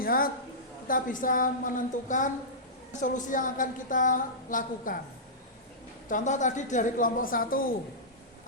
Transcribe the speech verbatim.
Lihat, kita bisa menentukan solusi yang akan kita lakukan. Contoh tadi dari kelompok satu,